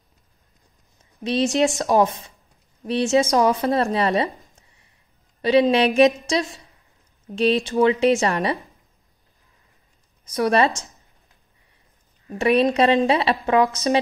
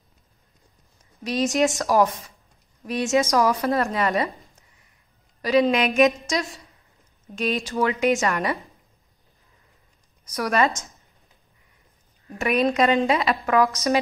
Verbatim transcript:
V G S of V G S of എന്ന് പറഞ്ഞാൽ ഒരു നെഗറ്റീവ് ഗേറ്റ് വോൾട്ടേജ് ആണ്. So that drain current approximate